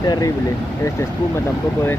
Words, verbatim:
terrible. Esta espuma tampoco deja